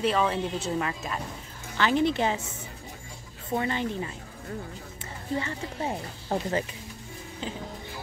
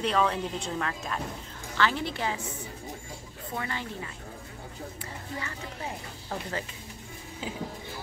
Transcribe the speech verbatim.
They all individually marked at. I'm gonna guess four ninety-nine. You have to play. Oh, but look.